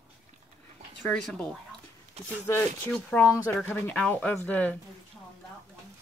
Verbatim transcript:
It's very simple. This is the two prongs that are coming out of the